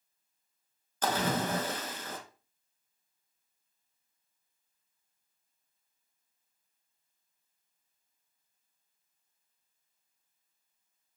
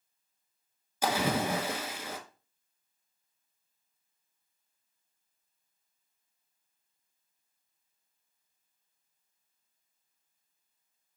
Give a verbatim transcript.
(no speech)